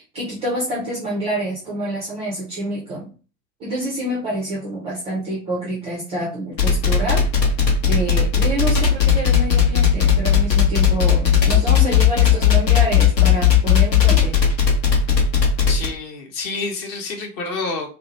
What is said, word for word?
que quitó bastantes manglares, como en la zona de Xochimilco. Entonces sí me pareció como bastante hipócrita esta como postura de tenemos que proteger el medio ambiente, pero al mismo tiempo nos vamos a llevar estos manglares para poder proteger. Sí, sí, sí, sí recuerdo